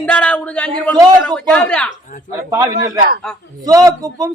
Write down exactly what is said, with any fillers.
இந்தாடா உனக்கு அஞ்சு ரூபாய் பாவி நில்றா சோ குப்பம்